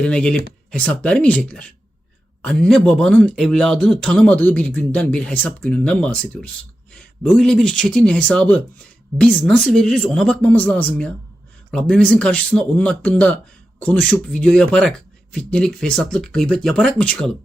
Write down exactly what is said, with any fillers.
gelip hesap vermeyecekler. Anne babanın evladını tanımadığı bir günden, bir hesap gününden bahsediyoruz. Böyle bir çetin hesabı biz nasıl veririz ona bakmamız lazım ya. Rabbimizin karşısına onun hakkında konuşup video yaparak, fitnelik, fesatlık, gıybet yaparak mı çıkalım?